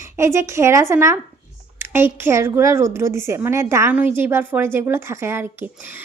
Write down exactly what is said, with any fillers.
এই যে খের আছে না, এই খেরগুলা রৌদ্র দিছে, মানে ধান হয়ে যাইবার পরে যেগুলো থাকে আর কি,